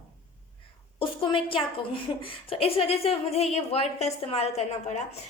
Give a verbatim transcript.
उसको मैं क्या कहूँ। तो इस वजह से मुझे ये वर्ड का इस्तेमाल करना पड़ा।